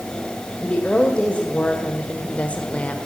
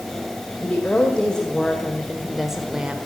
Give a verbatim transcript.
In the early days of work on the incandescent lamp,